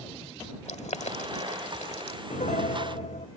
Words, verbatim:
(no speech)